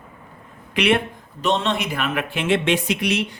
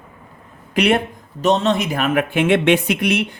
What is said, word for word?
Clear, दोनों ही ध्यान रखेंगे। बेसिकली